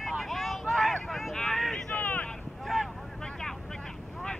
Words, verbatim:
Break out, break out.